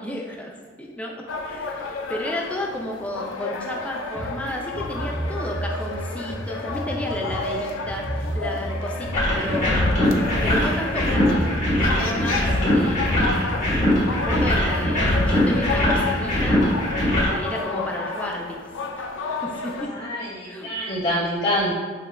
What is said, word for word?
viejas, ¿sí? ¿no? Pero era toda como con, con chapas formadas, así que tenía todo, cajoncitos, también tenía la heladerita, las cositas, pero, pero no tanto nada más, eh, un poco de heladera, una cosita, era como para las Barbies. Ay, me encanta, me encanta.